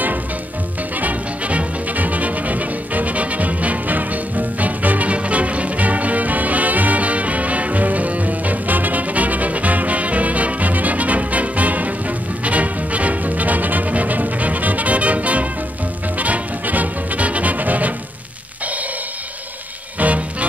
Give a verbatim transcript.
(no speech)